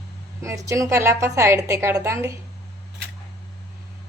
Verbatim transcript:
ਮਿਰਚ ਨੂੰ ਪਹਿਲਾਂ ਆਪਾਂ ਸਾਈਡ ਤੇ ਕੱਢ ਦਾਂਗੇ।